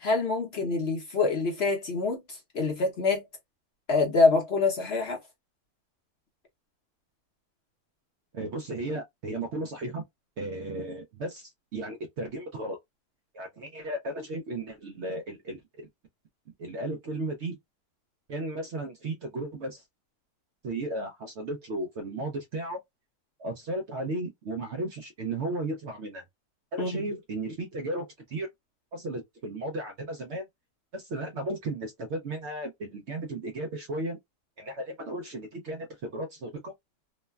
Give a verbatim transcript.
هل ممكن اللي فوق اللي فات يموت؟ اللي فات مات. آه، ده مقولة صحيحة؟ آه، بص، هي هي مقولة صحيحة. آه، بس يعني اترجمت غلط. يعني هي انا شايف ان ال- ال- ال- ال- اللي قال الكلمة دي كان مثلا في تجربة سيئة حصلت له في الماضي بتاعه، أثرت عليه وما عرفش إن هو يطلع منها. أنا مم. شايف إن في تجارب كتير حصلت في الماضي عندنا زمان، بس إن إحنا ممكن نستفاد منها بالجانب الإيجابي شوية. إن إحنا ليه ما نقولش إن دي كانت خبرات سابقة